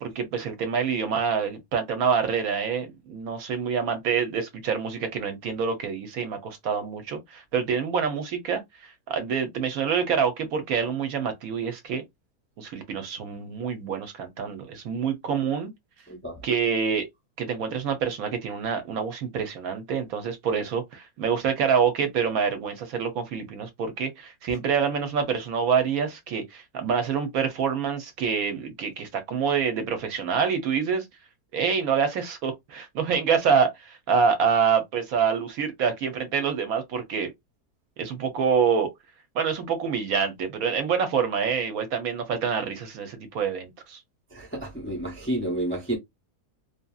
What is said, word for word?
porque pues el tema del idioma plantea una barrera, ¿eh? No soy muy amante de, de escuchar música que no entiendo lo que dice y me ha costado mucho, pero tienen buena música. Ah, de- te mencioné lo del karaoke porque hay algo muy llamativo y es que los filipinos son muy buenos cantando. Es muy común que, que te encuentres una persona que tiene una, una voz impresionante, entonces por eso me gusta el karaoke, pero me avergüenza hacerlo con filipinos porque siempre hay al menos una persona o varias que van a hacer un performance que, que, que está como de, de profesional y tú dices, hey, no hagas eso, no vengas a, a, a, pues a lucirte aquí enfrente de los demás porque es un poco... Bueno, es un poco humillante, pero en en buena forma, ¿eh? Igual también no faltan las risas en ese tipo de eventos. Me imagino, me imagino.